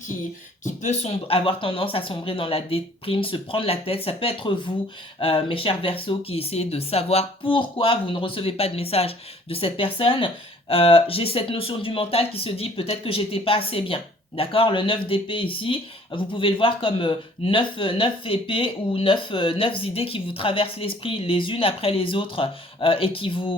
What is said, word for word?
qui, qui peut sombre, avoir tendance à sombrer dans la déprime, se prendre la tête. Ça peut être vous, euh, mes chers Verseaux, qui essayez de savoir pourquoi vous ne recevez pas de message de cette personne. Euh, j'ai cette notion du mental qui se dit peut-être que j'étais pas assez bien. D'accord, le neuf d'épée ici, vous pouvez le voir comme euh, neuf, neuf épées ou neuf, euh, neuf idées qui vous traversent l'esprit les unes après les autres euh, et qui vous